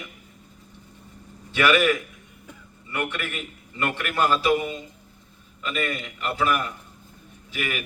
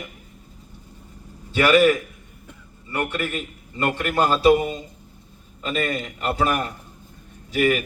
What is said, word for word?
જ્યારે નોકરી નોકરીમાં હતો હું અને આપણા જે